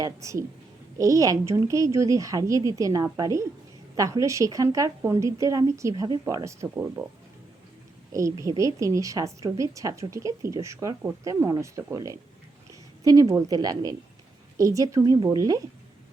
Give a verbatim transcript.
যাচ্ছি। এই একজনকেই যদি হারিয়ে দিতে না পারি তাহলে সেখানকার পণ্ডিতদের আমি কিভাবে পরাস্ত করব। এই ভেবে তিনি শাস্ত্রবিদ ছাত্রটিকে তিরস্কার করতে মনস্থ করলেন। তিনি বলতে লাগলেন, এই যে তুমি বললে